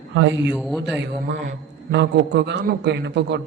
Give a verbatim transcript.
అయ్యో దైవమా, నాకొక్కగానొక్క ఇనుప గొట్టం